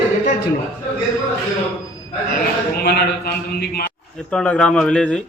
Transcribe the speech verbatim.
ఎత్తండ Gram village